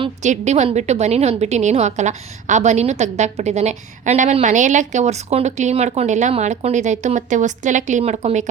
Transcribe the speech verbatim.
ಚಡ್ಡಿ ಬಂದುಬಿಟ್ಟು ಬನೀನು ಬಂದುಬಿಟ್ಟು ಇನ್ನೇನು ಹಾಕಲ್ಲ, ಆ ಬನೀನು ತೆಗ್ದಾಕ್ಬಿಟ್ಟಿದ್ದಾನೆ. ಆ್ಯಂಡ್ ಆಮೇಲೆ ಮನೆಯೆಲ್ಲ ಒರೆಸ್ಕೊಂಡು ಕ್ಲೀನ್ ಮಾಡ್ಕೊಂಡು ಎಲ್ಲ ಮಾಡ್ಕೊಂಡಿದ್ದಾಯಿತು. ಮತ್ತು ಹೊಸ್ಲೆಲ್ಲ ಕ್ಲೀನ್ ಮಾಡ್ಕೊಬೇಕು.